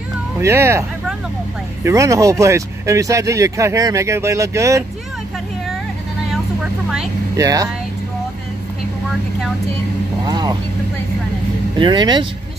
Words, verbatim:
Well, yeah. I run the whole place. You run the whole place. And besides that, you cut hair and make everybody look good? I do. I cut hair, and then I also work for Mike. Yeah. I do all of his paperwork, accounting. Wow. Keep the place running. And your name is?